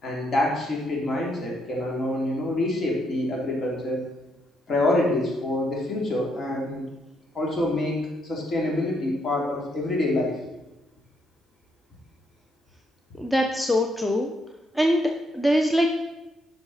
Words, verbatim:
And that shifted mindset can alone, you know, reshape the agriculture priorities for the future and also make sustainability part of everyday life. That's so true. And there is like